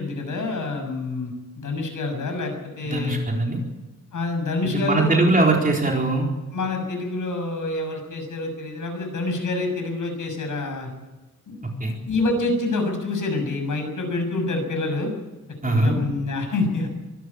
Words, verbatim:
ఉంది కదా! హ్మ్. 'ధనుష్' గారిదా? లేకపోతే 'ధనుష్' గారిదండి? ఆ! 'ధనుష్' మన గారిది తెలుగులో ఎవరు చేశారు? మన తెలుగులో ఎవరు చేశారో తెలీదు. లేకపోతే 'ధనుష్' గారే తెలుగులో చేశారా? ఓకే. ఈ మధ్య వచ్చింది ఒకటి చూసానండి. మా ఇంట్లో పెడుతూ ఉంటారు పిల్లలు. ఆహా! చక్కగా హ్మ్.